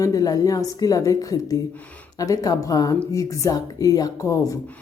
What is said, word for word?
de l'alliance qu'il avait traité avec Abraham, Isaac et Jacob.